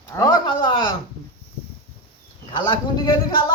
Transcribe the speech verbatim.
ও খালা খালা কোনটি গেলি খালা